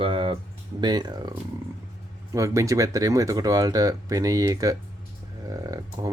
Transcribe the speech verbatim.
Work bench එක පැත්තට එමු. එතකොට ඔයාලට පෙනෙයි ඒක කොහොම